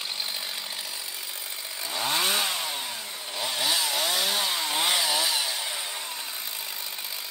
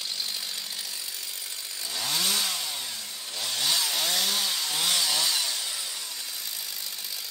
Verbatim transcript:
(no speech)